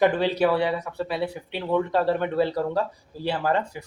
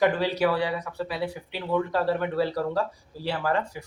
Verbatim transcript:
इसका डुअल क्या हो जाएगा, सबसे पहले फिफ्टीन वोल्ट का अगर मैं डुअल करूंगा तो ये हमारा